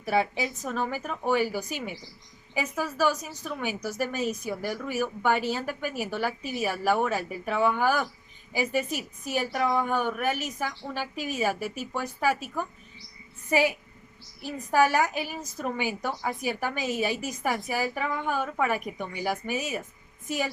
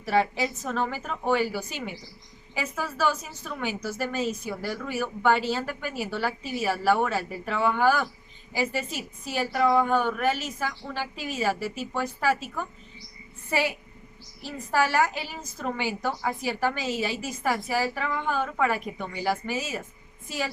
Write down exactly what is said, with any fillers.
encontrar el sonómetro o el dosímetro. Estos dos instrumentos de medición del ruido varían dependiendo de la actividad laboral del trabajador. Es decir, si el trabajador realiza una actividad de tipo estático, se instala el instrumento a cierta medida y distancia del trabajador para que tome las medidas. Si el